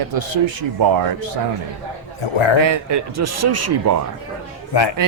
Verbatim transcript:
At the sushi bar at Sony. At where? And it's a sushi bar. Right. And